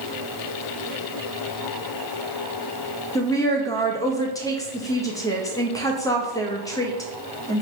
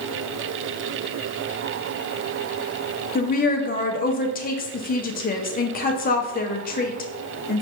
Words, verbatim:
The rear guard overtakes the fugitives and cuts off their retreat.